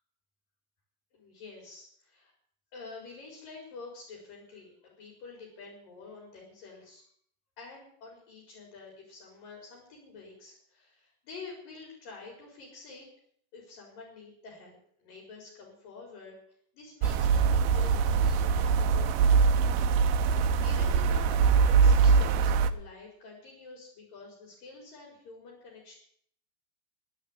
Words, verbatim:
Yes. Uh, village life works differently. Uh, People depend more on themselves and on each other. If someone something breaks, they will try to fix it. If someone need the help, neighbors come forward. This makes the people even without modern systems. Life continues because the skills and human connection